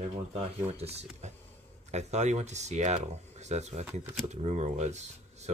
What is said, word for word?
Everyone thought he went to. I thought he went to Seattle because that's what I think that's what the rumor was.